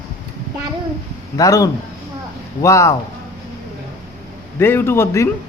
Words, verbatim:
দারুন দারুন ওয়াও দে ইউটিউবত দিম